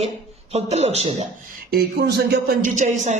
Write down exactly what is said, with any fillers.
फक्त लक्ष द्या, एकूण संख्या पंचेचाळीस आहे.